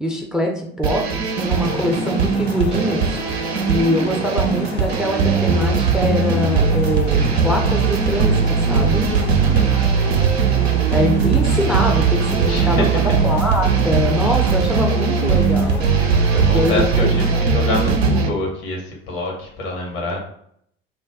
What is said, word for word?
E o Chiclete Pop tinha uma coleção de figurinhas e eu gostava muito daquela que a temática era é, placas de trânsito, sabe? Aí ele ensinava o que significava cada placa. Nossa, eu achava muito legal. Eu confesso que eu tive que jogar no Google aqui esse plot para lembrar.